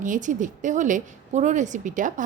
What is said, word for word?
নিয়েছি দেখতে হলে পুরো রেসিপিটা